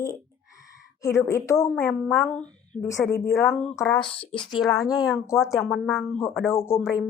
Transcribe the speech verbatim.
hidup itu memang bisa dibilang keras, istilahnya yang kuat yang menang, ada hukum rimba.